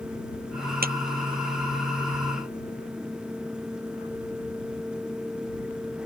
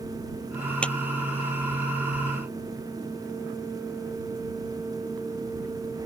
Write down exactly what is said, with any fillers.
(no speech)